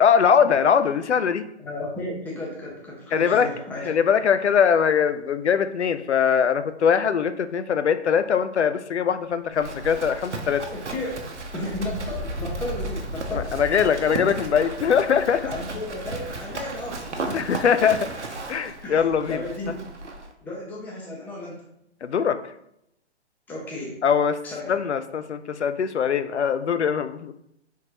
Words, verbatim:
اه العقده العقده دي سهله دي. اوكي كده كده خلي بالك خلي بالك انا كده انا جايب اتنين، فانا كنت واحد وجبت اتنين فانا بقيت تلاته، وانت لسه جايب واحده فانت خمسه كده، خمسه تلاته. انا جاي لك انا جاي لك من بعيد. يلا بينا. دوري هسأل انا ولا انت؟ دورك. اوكي او استنى استنى انت سألتني سؤالين. دوري انا.